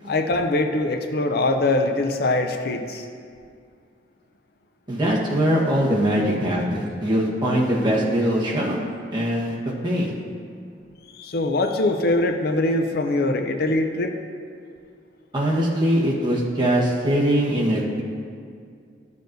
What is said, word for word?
I can't wait to explore all the little side streets. That's where all the magic happens. You'll find the best little shops and cafes. So, what's your favorite memory from your Italy trip? Honestly, it was just sitting in a